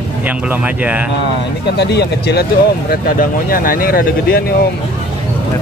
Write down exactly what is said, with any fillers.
Yang belum aja. Nah, ini kan tadi yang kecilnya tuh Om, red kadangonya. Nah, ini yang rada gedean nih Om.